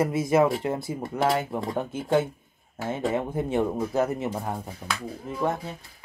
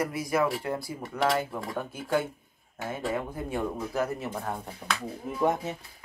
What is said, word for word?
video để cho em xin một like và một đăng ký kênh. Đấy, để em có thêm nhiều động lực ra thêm nhiều mặt hàng sản phẩm phụ Duy Quát nhé.